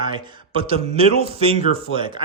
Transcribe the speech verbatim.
But the middle finger flick,